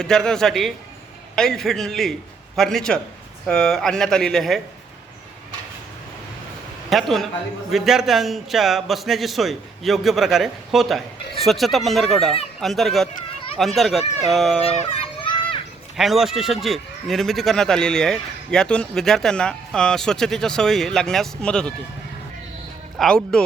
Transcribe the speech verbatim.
विद्यार्थ्यांसाठी child friendly furniture आणण्यात आलेले आहे। ह्यातून विद्यार्थ्यांच्या बसण्याची सोय योग्य प्रकारे होत आहे। स्वच्छता पंधरवडा अंतर्गत अंतर्गत हँडवॉश स्टेशनची निर्मिती करण्यात आलेली आहे। यातून विद्यार्थ्यांना स्वच्छतेच्या सवयी लागण्यास मदत होते। आउटडोर